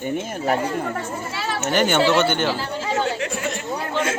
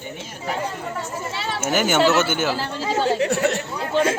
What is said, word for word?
এনে নিয়মটো কৰি দিলে হ'ল।